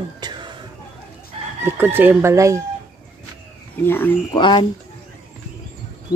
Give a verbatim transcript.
Likod sa iyang balay. Nya ang kuan.